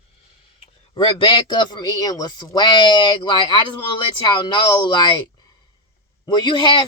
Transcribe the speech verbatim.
Rebecca from Eating with Swag. Like, I just want to let y'all know, like, when you have